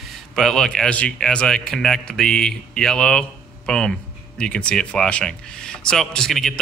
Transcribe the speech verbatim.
But look, as you as I connect the yellow, boom, you can see it flashing. So just going to get the